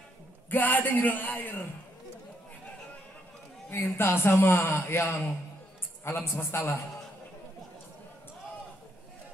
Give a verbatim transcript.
Gak ada nyedot air. Minta sama yang alam semesta lah.